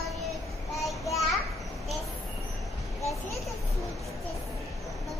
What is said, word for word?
This, this is the fruit. This, the